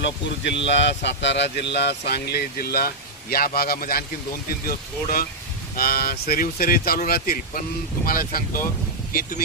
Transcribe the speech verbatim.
कोल्हापूर जिल्हा, सातारा जिल्हा, सांगली जिल्हा या भागामध्ये आणखी दोन तीन दिवस थोडं सरीव सरी चालू राहतील। पण तुम्हाला सांगतो की तुम्ही